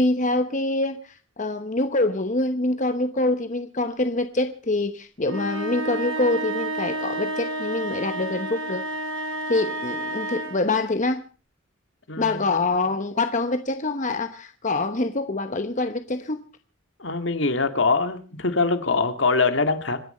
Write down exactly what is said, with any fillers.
tùy theo cái ờ, nhu cầu của mỗi người. Mình còn nhu cầu thì mình còn cần vật chất, thì nếu mà mình còn nhu cầu thì mình phải có vật chất thì mình mới đạt được hạnh phúc được. Thì, thì với bạn thế nào, Ừ. bạn có quan trọng vật chất không, hay à, có hạnh phúc của bạn có liên quan đến vật chất không? À, mình nghĩ là có, thực ra là có có lợn là đang khác.